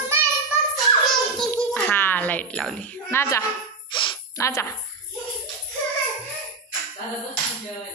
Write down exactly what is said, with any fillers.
हा लाईट लावली ना जा ना जा